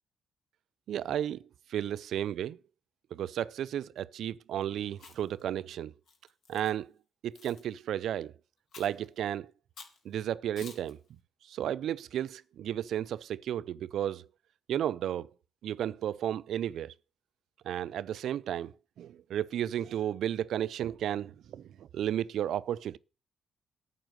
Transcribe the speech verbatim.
Yeah, I feel the same way because success is achieved only through the connection and it can feel fragile, like it can disappear anytime. So I believe skills give a sense of security because you know the you can perform anywhere and at the same time refusing to build a connection can limit your opportunity.